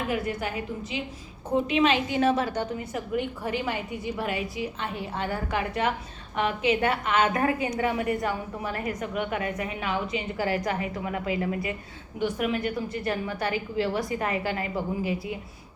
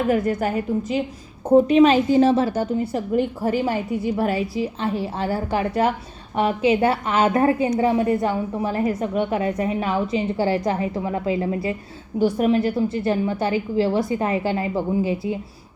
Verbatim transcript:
गरजेचं आहे. तुमची खोटी माहिती न भरता तुम्ही सगळी खरी माहिती जी भरायची आहे आधार कार्डच्या केदा आधार केंद्रामध्ये जाऊन तुम्हाला हे सगळं करायचं आहे. नाव चेंज करायचं आहे तुम्हाला पहिलं म्हणजे. दुसरं म्हणजे तुमची जन्मतारीख व्यवस्थित आहे का नाही बघून घ्यायची.